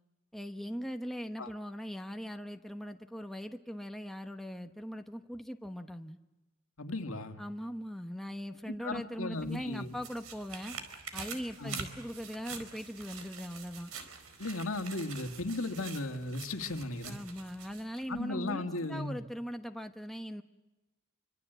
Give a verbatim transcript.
எ எங்க இதில என்ன ஆ. பண்ணுவாங்கன்னா, யார் யாருடைய திருமணத்துக்கு ஒரு வயதுக்கு மேல யாருடைய திருமணத்துக்கும் கூட்டிட்டே போ மாட்டாங்க. அப்டிங்களா? ஆமாமா. நான் என் என்ன ஃப்ரெண்டோட காரணத்துக்காக அந்த திருமணத்துக்குலாம் மாரி? எங்க அப்பா கூட போவேன். அதுவும் எப்ப ஆ. கிஃப்ட் குடுக்கறதுக்காக இப்டி போயிட்டு இப்டி வந்துருவேன் அவ்வளோதான். இல்லைங்க. ஆனா வந்து இந்த பெண்களுக்கு தான் இந்த ரெஸ்ட்ரிக்ஷன் நெனைக்கிறேன். ஆமா. அதனால இன்னொன்னு ஆண்கள்லாம் வந்து முழுசா ஒரு திருமணத்த பார்த்ததுனா என்